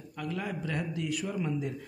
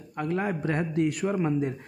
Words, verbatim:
अगला है बृहदीश्वर मंदिर।